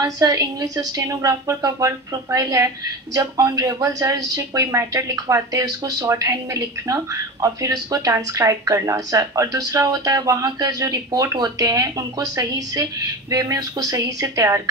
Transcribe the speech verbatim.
Sir English stenographer का work profile है, जब ऑनरेबल सर से कोई मैटर लिखवाते हैं उसको शॉर्ट हैंड में लिखना और फिर उसको ट्रांसक्राइब करना सर। और दूसरा होता है वहाँ का जो रिपोर्ट होते हैं उनको सही से वे में उसको सही से तैयार